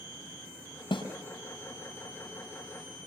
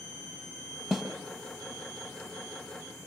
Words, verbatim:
(no speech)